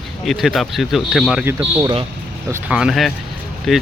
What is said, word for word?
ਇੱਥੇ ਤਪਸੀ ਤੇ ਉੱਥੇ ਮਹਾਰਾਜ ਜੀ ਦਾ ਭੋਰਾ ਸਥਾਨ ਹੈ।